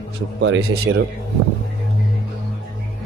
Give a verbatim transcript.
Super వేసేసారు.